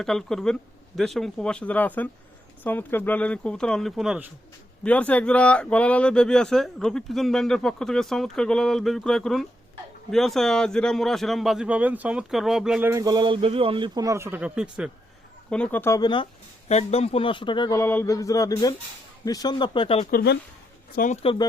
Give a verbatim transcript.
Collect করবেন। দেশ এবং প্রবাসে যারা আছেন চমৎকার ব্লাডলাইনের কবুতর অনলি পনেরোশো। ভিউয়ার্স একজোড়া গলালালের বেবি আছে, রফিক পিজন ব্র্যান্ডের পক্ষ থেকে চমৎকার গলালাল বেবি ক্রয় করুন। ভিউয়ার্স যেরাম ওরা সেরাম বাজি পাবেন। চমৎকার র ব্লাডলাইনের গলালাল বেবি অনলি পনেরোশো টাকা ফিক্সড, কোনো কথা হবে না, একদম পনেরোশো টাকায় গলালাল বেবি যারা নেবেন নিঃসন্দেহে আপনারা কালেক্ট করবেন। চমৎকার